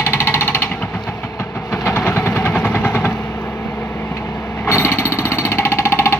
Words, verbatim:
(no speech)